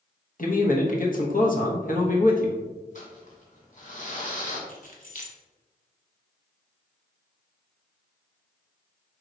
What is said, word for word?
Give me a minute to get some clothes on, and I'll be with you.